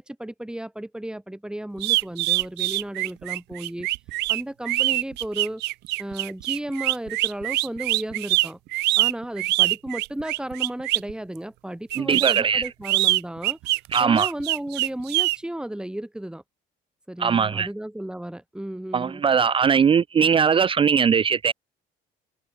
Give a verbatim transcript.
வச்சு படிப்படியா, படிப்படியா, படிப்படியா முன்னுக்கு வந்து ஒரு வெளிநாடுகளுக்கெல்லாம் போயி, அந்த கம்பெனியிலேயே இப்போ ஒரு அ ஜிஎம்மா இருக்கிற அளவுக்கு வந்து உயர்ந்திருக்கான். ஆனா, அதுக்கு படிப்பு மட்டும் தான் காரணமானா கிடையாதுங்க. படிப்பு வந்து கண்டிப்பா அடிப்படை கிடையாது. காரணம் தான். ஆனா ஆமா. வந்து அவங்களுடைய முயற்சியும் அதுல இருக்குது தான். சரிங்களா? ஆமாங்க. அதுதான் சொல்ல வரேன். ம், ம், ம். உண்மதான். ஆனா இன் நீங்க அழகா சொன்னீங்க அந்த விஷயத்த.